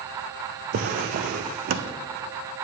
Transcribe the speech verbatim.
(no speech)